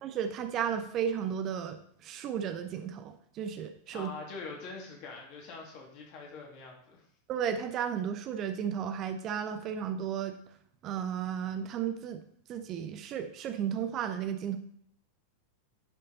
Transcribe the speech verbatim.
但是它加了非常多的竖着的镜头，就是手啊，就有真实感，就像手机拍摄那样子。对，它加了很多竖着镜头，还加了非常多，呃，他们自自己视视频通话的那个镜头。